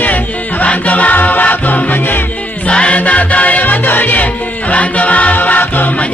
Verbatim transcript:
abantu baba bakomanye, saenda tayo batuje, abantu baba bakomanye.